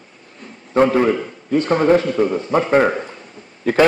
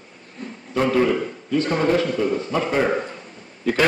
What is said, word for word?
Don't do it. Use conversation filters. Much better. You can